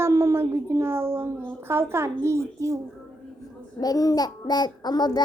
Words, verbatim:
Kalmama gücünü alamıyorum. Kalkar diz diyor. Ben de ben ama ben